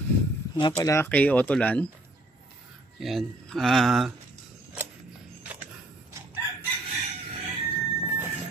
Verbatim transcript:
nga pala kay Autolan. Yan. Ah... Uh,